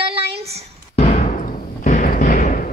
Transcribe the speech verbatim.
lines.